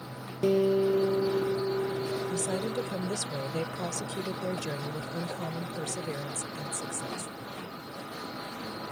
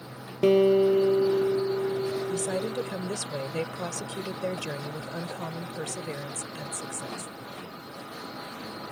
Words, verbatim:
Decided to come this way, they prosecuted their journey with uncommon perseverance and success.